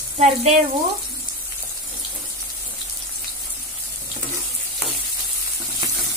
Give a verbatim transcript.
ಕರಿಬೇವು,